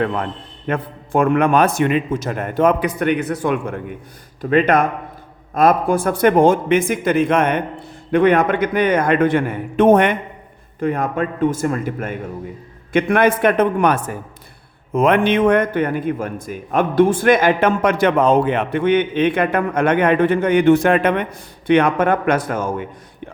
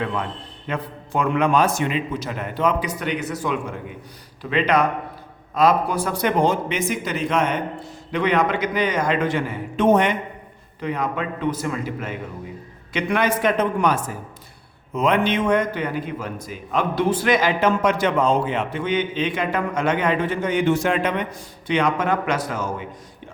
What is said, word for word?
द्रव्यमान या formula mass unit पूछा जाए तो आप किस तरीके से सॉल्व करोगे। तो बेटा आपको सबसे बहुत बेसिक तरीका है, देखो यहाँ पर कितने हाइड्रोजन हैं, टू हैं, तो यहाँ पर टू से मल्टीप्लाई करोगे। कितना इसका एटॉमिक मास है, वन यू है, तो यानी कि वन से। अब दूसरे एटम पर जब आओगे आप, देखो ये एक एटम अलग है हाइड्रोजन का, ये दूसरा एटम है, तो यहाँ पर आप प्लस लगाओगे।